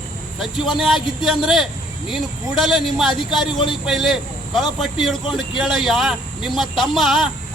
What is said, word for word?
ಸಚಿವನೇ ಆಗಿದ್ದೆ ಅಂದರೆ ನೀನು ಕೂಡಲೇ ನಿಮ್ಮ ಅಧಿಕಾರಿಗಳಿಗೆ ಪೈಲೆ ಕಳಪಟ್ಟಿ ಹಿಡ್ಕೊಂಡು ಕೇಳಯ್ಯ, ನಿಮ್ಮ ತಮ್ಮ